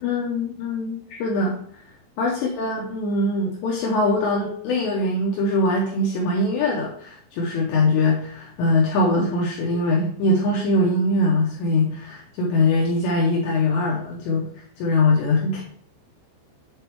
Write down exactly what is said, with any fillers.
嗯嗯，是的。而且，嗯，我喜欢舞蹈另一个原因就是我还挺喜欢音乐的，就是感觉，呃，跳舞的同时，因为也同时有音乐了，所以就感觉一加一大于二了，就就让我觉得很开